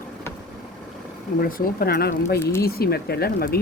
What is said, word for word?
உங்களுக்கு சூப்பரான ரொம்ப ஈஸி மெத்தடில் நம்ம